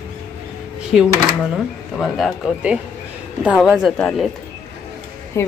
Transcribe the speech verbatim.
हे होईल म्हणून तुम्हाला दाखवते. दहा वाजत आलेत. हे